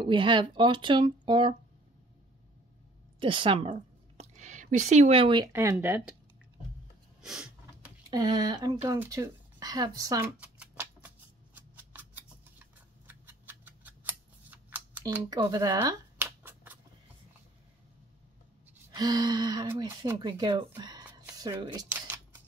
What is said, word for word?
We have autumn or the summer. We see where we ended. Uh, I'm going to have some ink over there. Uh, I think we go through it